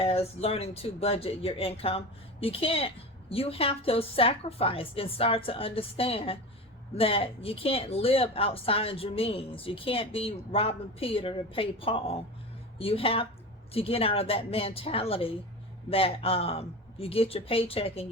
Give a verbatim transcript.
as learning to budget your income. You can't, you have to sacrifice and start to understand that you can't live outside your means. You can't be robbing Peter to pay Paul. You have to get out of that mentality that um, you get your paycheck and